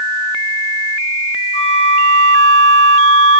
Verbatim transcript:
(no speech)